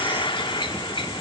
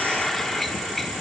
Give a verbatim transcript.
(no speech)